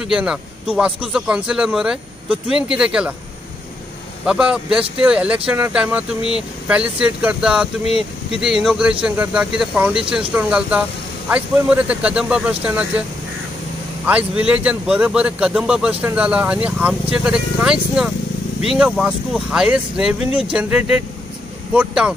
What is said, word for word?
घेना तू वास्कोचो काउन्सिलर मरे तो तुवें कितें केला बाबा बेश्टे इलेक्शना टायमार तुमी फेलिसिट करता तुमी कितें इनॉग्रेशन करता कितें फाउंडेशन स्टोन घालता आयज पळय मरे ते कदंबा बस स्टँडाचेर आयज विलेजान बरें बरें कदंबा बस स्टँड जाला आनी आमचे कडेन कांयच ना being a Vasco highest revenue generated port town